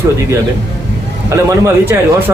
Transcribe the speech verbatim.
દીવ્યાબેન અને મનમાં વિચાર્યું